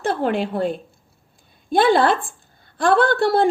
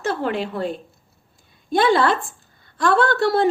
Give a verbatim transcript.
होणे होय. यालाच आवागमन